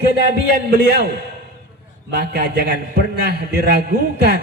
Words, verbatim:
kenabian beliau, maka jangan pernah diragukan